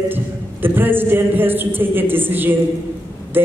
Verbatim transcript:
The president has to take a decision